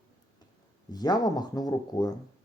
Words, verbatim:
Ява махнув рукою.